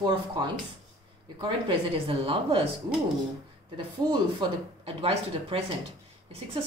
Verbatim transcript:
Four of Coins. Your current present is the Lovers. Ooh, they're the Fool for the advice to the present. Your Six of